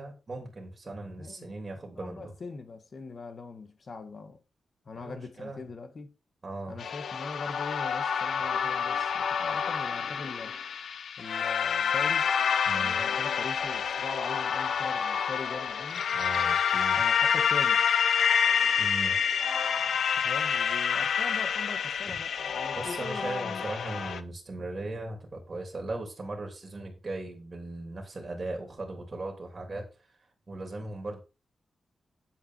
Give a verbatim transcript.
ممكن في سنة من السنين ياخد اه بقى بالون دور. السن بقى السن بقى اللي هو مش مساعده بقى. انا هجدد سنتين المشكلة دلوقتي. انا اه شايف ان هو برضه ايه، ما بقاش صراحه ولا حاجه، بس عامه من اهداف ال- الدوري مم. يعني قدام باريس صعب عليهم قوي بسبب فرق جامد عنهم. اه اكيد. آه، حتى التاني مم. فاهم، وارقام بقى ارقام بقى يكسرها بقى يعني كده بص انا كده شايف هو. بصراحة ان الاستمرارية هتبقى كويسة لو استمر السيزون الجاي بنفس الاداء وخدوا بطولات وحاجات، ولازمهم برضه